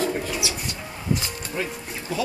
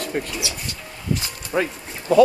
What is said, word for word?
Right.